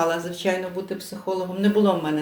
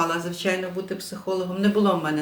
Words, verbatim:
звичайно, бути психологом. Не було в мене